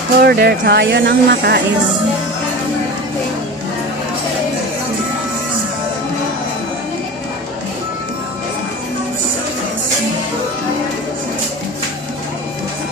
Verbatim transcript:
Order tayo ng makain.